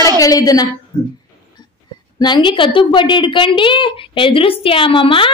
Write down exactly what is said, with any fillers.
ಕೇಳಿದನ ನಂಗೆ ಕತ್ತು ಬಡ್ಡಿ ಹಿಡ್ಕೊಂಡಿ ಎದುರಿಸ್ತೀಯ ಅಮ್ಮಮ್ಮ